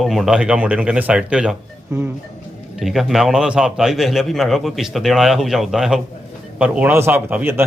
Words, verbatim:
ਉਹ ਮੁੰਡਾ ਹੈਗਾ, ਮੁੰਡੇ ਨੂੰ ਕਹਿੰਦੇ ਸਾਈਡ ਤੇ ਹੋ ਜਾ। ਠੀਕ ਆ, ਮੈਂ ਉਹਨਾਂ ਦਾ ਹਿਸਾਬ ਤਾਂ ਹੀ ਵੇਖ ਲਿਆ ਵੀ ਮੈਂ ਕਿਹਾ ਕੋਈ ਕਿਸ਼ਤ ਦੇਣ ਆਇਆ ਹੋਊ ਜਾਂ ਉੱਦਾਂ ਆਇਆ ਹੋਊ, ਪਰ ਉਹਨਾਂ ਦਾ ਹਿਸਾਬ ਕਿਤਾਬ ਵੀ ਇੱਦਾਂ